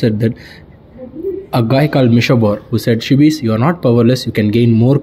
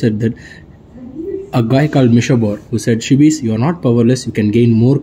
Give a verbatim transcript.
said that a guy called Mishabor, who said, Shibis, you are not powerless, you can gain more